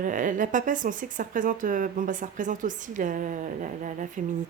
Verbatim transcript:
La papesse, on sait que ça représente, euh, bon, bah, ça représente aussi la, la, la, la féminité.